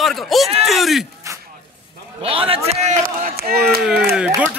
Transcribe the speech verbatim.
ओ तेरी बहुत अच्छे, गुड।